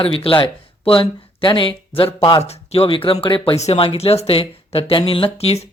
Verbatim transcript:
विकलाय, पण त्याने जर पार्थ किंवा विक्रमकडे पैसे मागितले असते तर त्यांनी नक्कीच